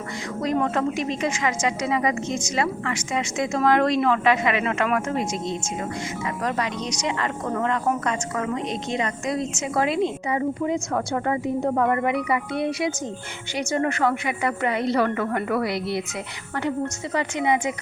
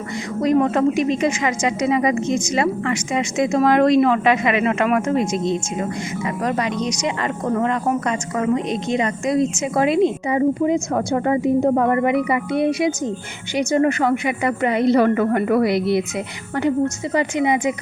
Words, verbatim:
ওই মোটামুটি বিকেল সাড়ে চারটে নাগাদ গিয়েছিলাম, আসতে আসতে তোমার ওই নটা সাড়ে নটা মতো বেজে গিয়েছিল। তারপর বাড়ি এসে আর কোনো রকম কাজকর্ম এগিয়ে রাখতেও ইচ্ছে করেনি। তার উপরে ছ ছটার দিন তো বাবার বাড়ি কাটিয়ে এসেছি, সেই জন্য সংসারটা প্রায় লণ্ডভণ্ড হয়ে গিয়েছে। মানে বুঝতে পারছি না যে